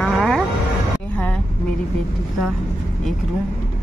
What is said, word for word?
ये है मेरी बेटी का एक रूम।